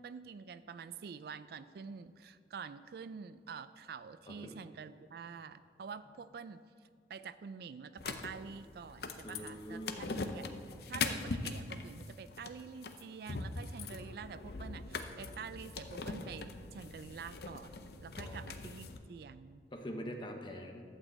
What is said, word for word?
เปิ้ลกินกันประมาณสี่วันก่อนขึ้นก่อนขึ้นเอ่อเขาที่แชงกรีลาเพราะว่าพวกเปิ้ลไปจากคุณหมิงแล้วก็ไปต้าลี่ก่อนใช่ปะคะแล้วถ้าอย่างถ้าเป็นปกติคนอื่นจะไปต้าลี่ลี่เจียงแล้วค่อยแชงกรีลาแต่พวกเปิ้ลอ่ะไปต้าลี่เสร็จพวกเปิ้ลไปแชงกรีลาก่อนแล้วค่อยกลับมาที่ลี่เจียงก็คือไม่ได้ตามแผน